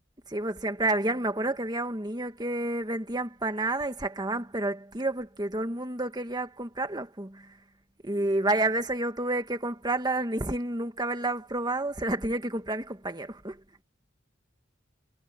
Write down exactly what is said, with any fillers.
Sí, pues siempre habían, me acuerdo que había un niño que vendía empanadas y se acababan pero al tiro porque todo el mundo quería comprarlas, pues. Y varias veces yo tuve que comprarlas ni sin nunca haberlas probado, se las tenía que comprar a mis compañeros.